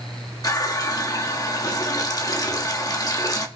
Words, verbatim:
(no speech)